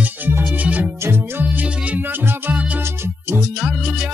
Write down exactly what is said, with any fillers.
En mi oficina trabaja una rubia